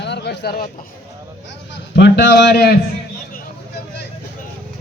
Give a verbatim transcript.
పట్టా warriors